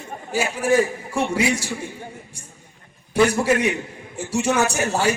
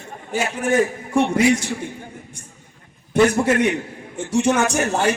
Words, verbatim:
এই আপনাদের খুব রিল শুটিং, ফেসবুকে রিল, দুজন আছে লাইভ